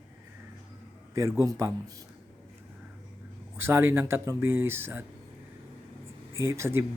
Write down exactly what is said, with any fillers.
pergumpam. Usalin ng tatlong bihis at ihip sa dibdib.